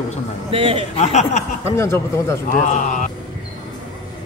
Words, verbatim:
오셨나요? 네. 삼 년 전부터 혼자 준비했어요. 아...